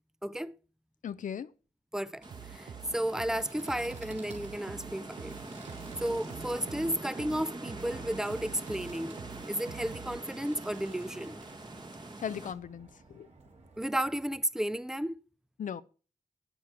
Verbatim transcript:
Okay? Okay. Perfect. So I'll ask you five and then you can ask me five. So, first is cutting off people without explaining. Is it healthy confidence or delusion? Healthy confidence. Without even explaining them? No.